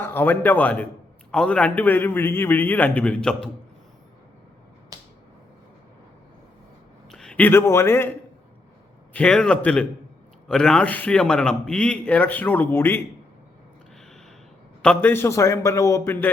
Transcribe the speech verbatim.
അവൻ്റെ വാല്. അവന്ന് രണ്ടുപേരും വിഴുങ്ങി വിഴുങ്ങി രണ്ടുപേരും ചത്തു. ഇതുപോലെ കേരളത്തിൽ രാഷ്ട്രീയ മരണം ഈ ഇലക്ഷനോടുകൂടി തദ്ദേശ സ്വയംഭരണ വകുപ്പിൻ്റെ